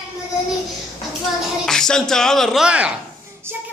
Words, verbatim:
احسنت يا عمر، رائع.